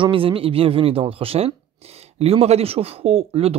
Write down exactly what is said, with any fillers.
Bonjour mes amis et bienvenue dans notre chaîne. اليوم غادي نشوفوا le